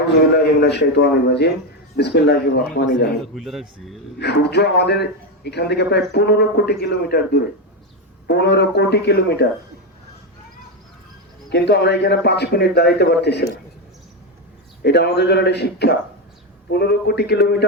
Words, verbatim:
সূর্য আমাদের এখান থেকে প্রায় পনেরো কোটি কিলোমিটার দূরে, পনেরো কোটি কিলোমিটার, কিন্তু আমরা এখানে পাঁচ মিনিট দাঁড়াইতে পারতেছি না। এটা আমাদের জন্য একটা শিক্ষা। পনেরো কোটি কিলোমিটার